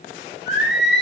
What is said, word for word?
(no speech)